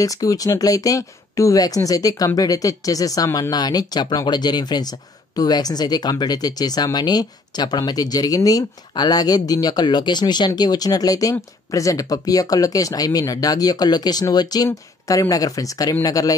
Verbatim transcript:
కి వచ్చినట్లయితే two vaccines అయితే కంప్లీట్ అయితే చేసేసామన్నా అని చెప్పడం కూడా జరిగింది ఫ్రెండ్స్. టూ వ్యాక్సిన్స్ అయితే కంప్లీట్ అయితే చేసామని చెప్పడం అయితే జరిగింది. అలాగే దీని యొక్క లొకేషన్ విషయానికి వచ్చినట్లయితే ప్రెసెంట్ పప్పీ యొక్క లొకేషన్ ఐ మీన్ డాగి యొక్క లొకేషన్ వచ్చి కరీంనగర్ ఫ్రెండ్స్. కరీంనగర్ లో